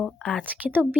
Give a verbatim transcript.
আজকে তো